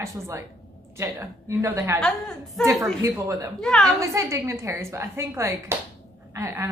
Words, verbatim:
Ash was like, Jada, you know they had uh, so different people with them. Yeah. And we say dignitaries, but I think like, I, I don't